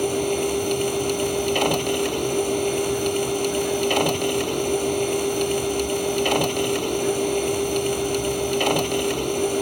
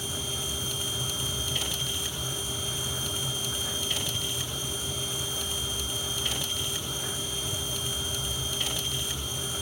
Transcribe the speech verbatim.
(no speech)